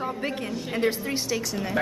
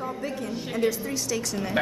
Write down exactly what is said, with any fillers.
It's all bacon, and there's three steaks in there.